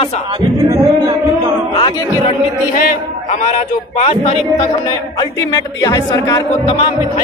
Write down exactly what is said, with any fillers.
आगे की रणनीति है हमारा जो पाँच तारीख तक हमने अल्टीमेट दिया है सरकार को, तमाम विधायक